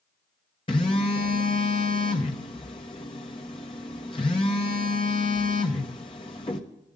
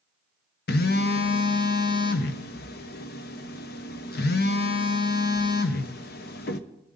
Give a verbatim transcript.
(no speech)